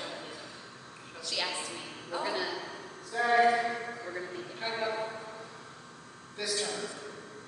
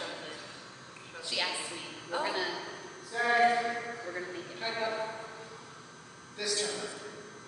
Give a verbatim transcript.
She asked me. We're oh. gonna. Stay. We're gonna make it. Tighten up. This turn.